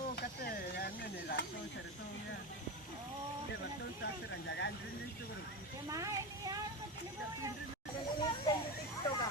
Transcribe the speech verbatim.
Cách này là tôi sẽ được tôi nha. Để mà tôi sẽ là nhà gan dưới chỗ rồi. Cái máy anh đi á.